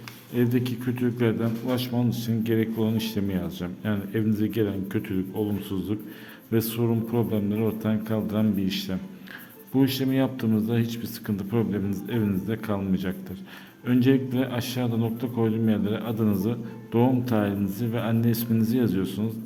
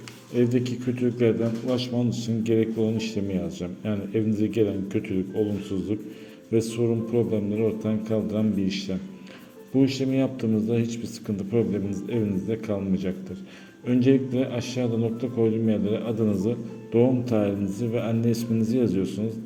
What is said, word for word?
Evdeki kötülüklerden ulaşmanız için gerekli olan işlemi yazacağım. Yani evinize gelen kötülük, olumsuzluk ve sorun, problemleri ortadan kaldıran bir işlem. Bu işlemi yaptığımızda hiçbir sıkıntı, probleminiz evinizde kalmayacaktır. Öncelikle aşağıda nokta koyduğum yerlere adınızı, doğum tarihinizi ve anne isminizi yazıyorsunuz.